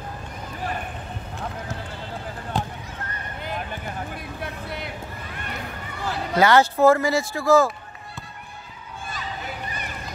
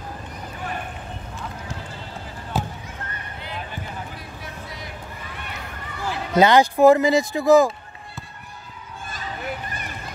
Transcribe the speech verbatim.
Last four minutes to go.